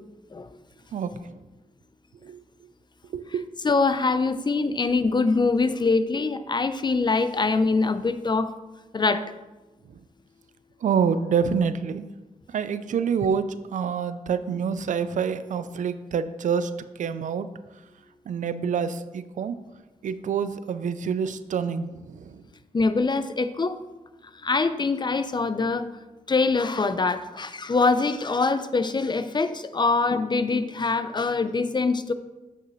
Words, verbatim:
Okay. So, have you seen any good movies lately? I feel like I am in a bit of rut. Oh, definitely. I actually watched uh, that new sci-fi uh, flick that just came out, Nebula's Echo. It was uh, visually stunning. Nebula's Echo? I think I saw the trailer for that. Was it all special effects or did it have a decent story?